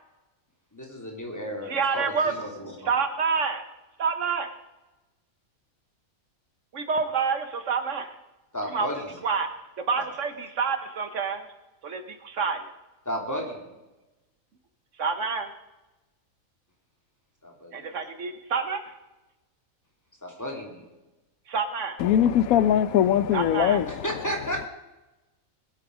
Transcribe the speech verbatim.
This is a new era. See how that works? Stop lying. Stop lying. We both liars, so stop lying. Stop bugging. Be quiet. The Bible says be silent sometimes, so let's be silent. Stop bugging. Stop lying. Stop bugging. And that's how you did. Stop lying. Stop bugging. Stop lying. You need to stop lying for once in your life.